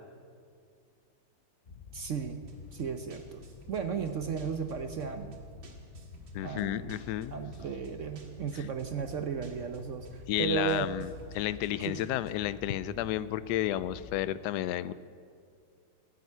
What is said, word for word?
Sí, sí es cierto. Bueno, y entonces en eso se parece a, Ujú, a, ujú. al Federer, en- se parecen a esa rivalidad los dos. Y en Pero la, bueno, mm, en la inteligencia, sí. tam- en la inteligencia también, porque digamos, Federer también hay